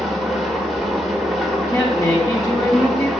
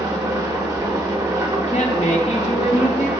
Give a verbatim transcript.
Can't make it to anything.